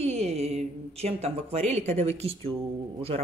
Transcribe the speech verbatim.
чем там в акварели, когда вы кистью уже работаете.